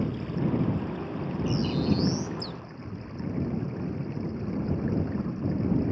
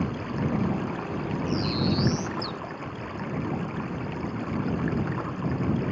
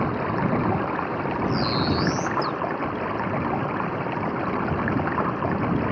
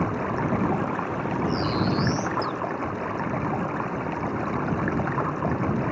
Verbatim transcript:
(no speech)